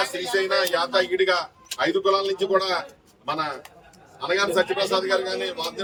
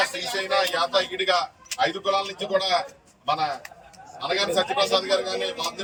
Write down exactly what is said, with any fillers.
శ్రీశైన యాత్రికుడిగా ఐదు కులాల నుంచి కూడా మన అనగాని సత్యప్రసాద్ గారు కానీ